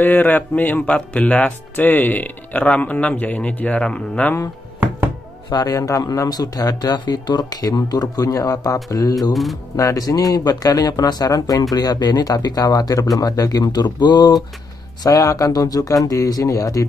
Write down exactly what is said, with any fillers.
Redmi empat belas C RAM enam ya, ini dia RAM enam. Varian RAM enam sudah ada fitur game turbonya apa belum? Nah, di sini buat kalian yang penasaran pengen beli H P ini tapi khawatir belum ada game turbo, saya akan tunjukkan di sini ya, di